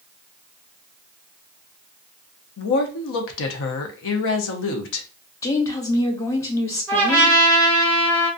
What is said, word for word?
Wharton looked at her, irresolute. Jane tells me you're going to New Spain?